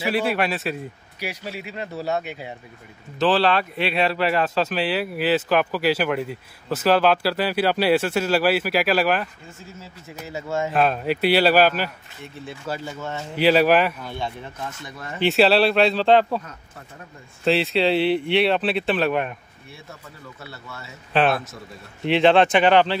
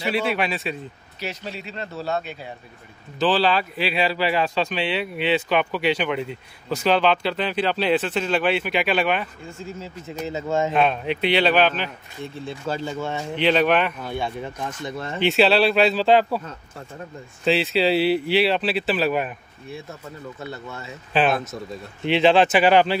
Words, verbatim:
में ली थी फाइनेंस करी थी? कैश में ली थी ना, दो लाख एक हज़ार रुपये की पड़ी थी। दो लाख एक हज़ार रुपये के आसपास में ये ये इसको आपको कैश में पड़ी थी। उसके बाद बात करते हैं, फिर आपने एसेसरी लगवाई, इसमें क्या क्या लगवाया? एसेसरी में पीछे का ये लगवाया है। हाँ, एक तो ये लगवाया आपने, एक लेफ्ट गार्ड लगवाया है, ये लगवाया, हाँ, ये आगे का कांच लगवाया है। इसके अलग अलग प्राइस बताया आपको? हाँ, पता ना प्राइस। तो इसके ये आपने कितने में लगवाया? ये तो अपने लोकल लगवाया है पाँच सौ रुपये का। ये ज़्यादा अच्छा करा आपने।